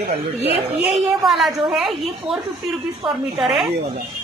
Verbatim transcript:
ये ये ये वाला जो है ये four fifty rupees per metre है।